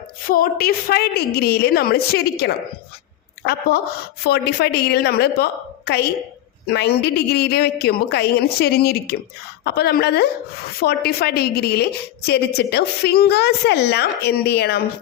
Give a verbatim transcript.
Forty five ഡിഗ്രിയിൽ നമ്മൾ ചെരിക്കണം. അപ്പോൾ ഫോർട്ടി ഫൈവ് ഡിഗ്രിയിൽ നമ്മളിപ്പോൾ കൈ നയൻറ്റി ഡിഗ്രിയിൽ വെക്കുമ്പോൾ കൈ ഇങ്ങനെ ചെരിഞ്ഞിരിക്കും. അപ്പോൾ നമ്മളത് ഫോർട്ടി ഫൈവ് ഡിഗ്രിയിൽ ചെരിച്ചിട്ട് ഫിംഗേഴ്സ് എല്ലാം എന്ത് ചെയ്യണം,